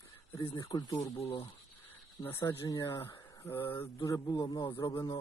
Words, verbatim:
різних культур було. Насадження, дуже було много зроблено